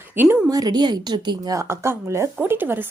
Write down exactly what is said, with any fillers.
இன்னும்மா ready ஆகிட்டு இருக்கீங்க, அக்கா அவங்கள கூட்டிகிட்டு வர